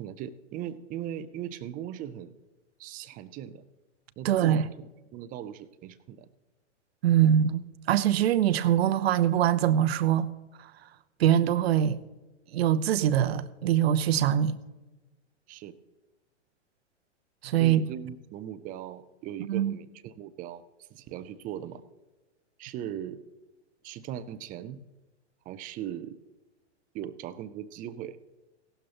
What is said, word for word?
那这因为因为因为成功是很罕见的，那自己对，走成功的道路是肯定是困难的。嗯，而且其实你成功的话，你不管怎么说，别人都会有自己的理由去想你，是。那你最所以，近有什么目标？有一个很嗯，明确的目标，自己要去做的吗？是是赚钱，还是有找更多的机会？